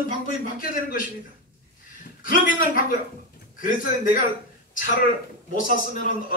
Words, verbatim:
방법이 바뀌어야 되는 것입니다. 그 믿는 방법. 그래서 내가 차를 못 샀으면